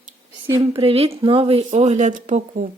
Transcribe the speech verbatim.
Всім привіт! Новий огляд покупок.